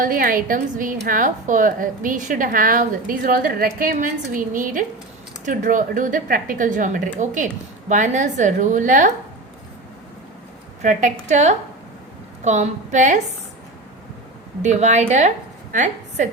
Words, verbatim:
all the items we have for uh, we should have. These are all the requirements we need to draw do the practical geometry. Okay, one is a ruler, protractor, compass, divider and set